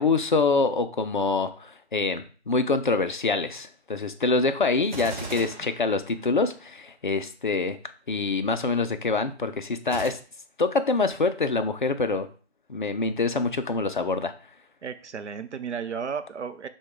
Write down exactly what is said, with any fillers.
uso o como eh, muy controversiales. Entonces te los dejo ahí, ya si quieres checa los títulos este y más o menos de qué van, porque sí está, es, toca temas fuertes la mujer, pero me, me interesa mucho cómo los aborda. Excelente, mira, yo